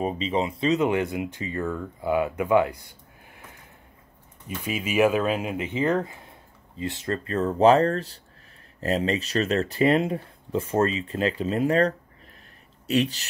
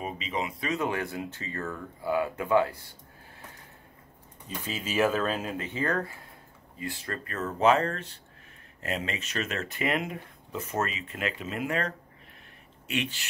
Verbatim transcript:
will be going through the Lizen to your uh, device. You feed the other end into here. You strip your wires and make sure they're tinned before you connect them in there. Each